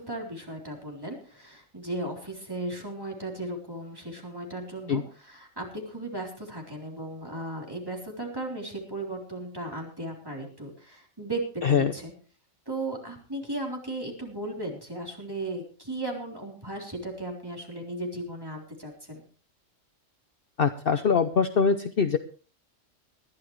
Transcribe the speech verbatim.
তার বিষয়টা বললেন যে অফিসের সময়টা যেরকম সেই সময়টার জন্য জি, আপনি খুবই ব্যস্ত থাকেন এবং আ এই ব্যস্ততার কারণে সেই পরিবর্তনটা আনতে আপনার একটু বেগ পেতে হ্যাঁ, হচ্ছে। তো আপনি কি আমাকে একটু বলবেন যে আসলে কি এমন অভ্যাস যেটাকে আপনি আসলে নিজের জীবনে আনতে চাচ্ছেন? আচ্ছা আসলে অভ্যাসটা হয়েছে কি যে